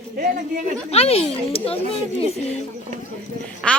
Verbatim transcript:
আমি